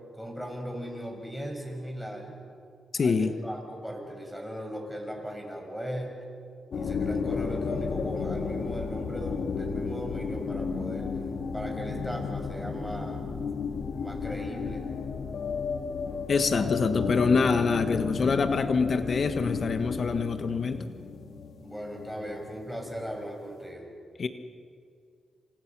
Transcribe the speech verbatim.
compran un dominio bien similar sí. al banco para utilizarlo en lo que es la página web y se crean correo electrónico con el mismo el nombre del mismo dominio para poder, para que la estafa sea más, más creíble. Exacto, exacto, pero nada, nada, Christopher, solo era para comentarte eso, nos estaremos hablando en otro momento. Bueno, está bien, fue un placer hablar contigo. Y